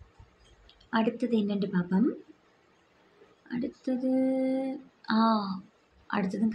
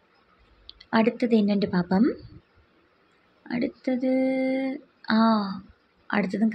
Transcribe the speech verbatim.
அடுத்தது என்னென்று பார்ப்போம். அடுத்தது ஆ அடுத்ததும்